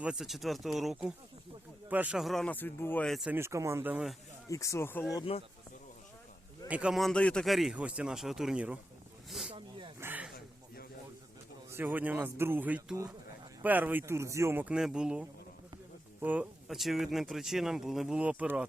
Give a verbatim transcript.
двадцять четвертого року. Перша гра у нас відбувається між командами ікс о Холодна і командою Токарі, гості нашого турніру. Сьогодні у нас другий тур. Перший тур зйомок не було. По очевидним причинам не було оператора.